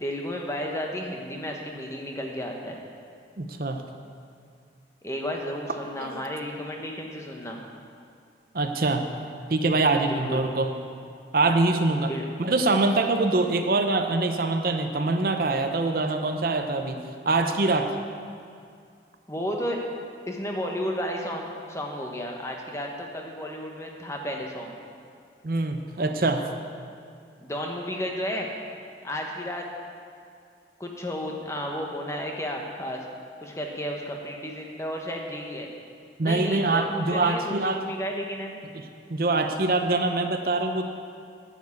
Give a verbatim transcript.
तेलुगु में बाय जाती, हिंदी में असली मीनिंग निकल के आता है। अच्छा, एक बार जरूर सुनना, हमारे रिकमेंडेशन से सुनना। अच्छा ठीक है भाई, आज ही सुन तो आज ही सुनूंगा। मैं तो सामंता का वो दो एक और गाना, नहीं सामंता नहीं, तमन्ना का आया था वो गाना, कौन सा आया था अभी, आज की रात। वो तो इसने बॉलीवुड वाली सॉन्ग सॉन्ग हो गया। आज की रात तो कभी बॉलीवुड में था पहले सॉन्ग। हम्म अच्छा, डॉन मूवी का जो है आज की रात कुछ हो आ, वो होना है क्या आज कुछ करके है, उसका प्रीति जिंटा और शायद यही है। नहीं नहीं, आप जो आज की रात भी गाए, लेकिन है जो आज की रात गाना मैं बता रहा हूँ वो